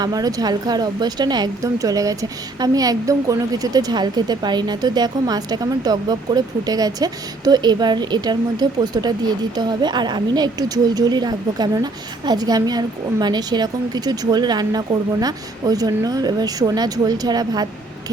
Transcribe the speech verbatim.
আমারও ঝাল খাওয়ার অভ্যাসটা না একদম চলে গেছে। আমি একদম কোনো কিছুতে ঝাল খেতে পারি না। তো দেখো মাছটা কেমন টকবক করে ফুটে গেছে। তো এবার এটার মধ্যে পোস্তটা দিয়ে দিতে হবে। আর আমি না একটু ঝোলঝোলই রাখবো, কেননা আজকে আমি আর মানে সেরকম কিছু ঝোল রান্না করব না, ওই জন্য এবার সোনা ঝোল ছাড়া ভাত